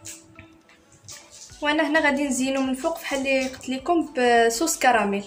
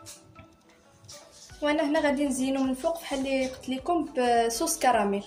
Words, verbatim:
وانا هنا غادي نزينو من الفوق بحال اللي قلت لكم بصوص كراميل.